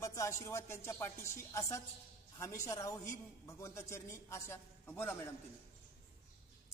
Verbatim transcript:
चा आशीर्वाद त्यांच्या पाठीशी असाच हमेशा राहो ही भगवंता चरणी आशा. बोला मॅडम तुम्ही.